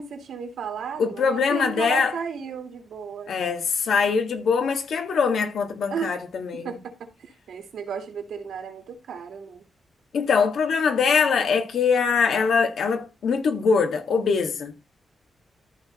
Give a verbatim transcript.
Você tinha me falado. O problema dela saiu de boa. É, saiu de boa, mas quebrou minha conta bancária também. Esse negócio de veterinário é muito caro, né? Então, o problema dela é que a, ela, ela é muito gorda, obesa.